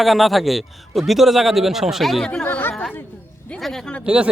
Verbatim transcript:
জায়গা না থাকে ওই ভিতরে জায়গা দিবেন, সমস্যা কি? ঠিক আছে।